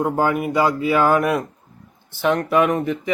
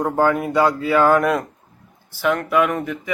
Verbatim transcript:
ਗੁਰਬਾਣੀ ਦਾ ਗਿਆਨ ਸੰਤਾਂ ਨੂੰ ਦਿੱਤਾ